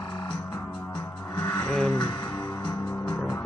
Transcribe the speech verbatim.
And